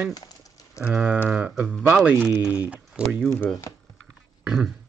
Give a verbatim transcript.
Uh, a volley for Juve.